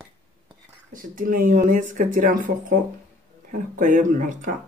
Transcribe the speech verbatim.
شدي مايونيز كديرها مفوقو بحال هكايا بالمعلقه